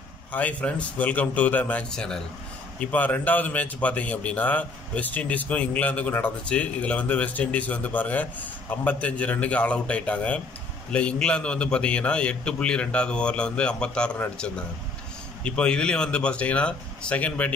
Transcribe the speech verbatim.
Hi friends, welcome to the match channel. இப்போ ரெண்டாவது match பார்த்தீங்க அப்படின்னா வெஸ்ட் இண்டீஸ்க்கும் இங்கிலாந்துக்கும் நடந்துச்சு. இதில் வந்து வெஸ்ட் இண்டீஸ் வந்து பாருங்கள் ஐம்பத்தஞ்சு ரன்னுக்கு ஆல் அவுட் ஆகிட்டாங்க. இல்லை இங்கிலாந்து வந்து பார்த்தீங்கன்னா எட்டு புள்ளி ரெண்டாவது ஓவரில் வந்து ஐம்பத்தாறு ரன் அடிச்சிருந்தாங்க. இப்போ இதுலேயும் வந்து பார்த்தீங்கன்னா செகண்ட் பேட்டிங்